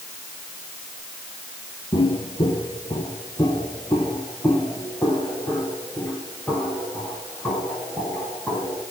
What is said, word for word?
(no speech)